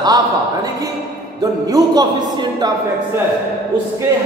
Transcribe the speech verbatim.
half of, यानी कि जो न्यू कोफिशिएंट ऑफ एक्स है उसके